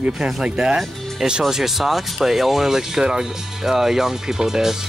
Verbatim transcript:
your pants like that. It shows your socks, but it only looks good on uh, young people this.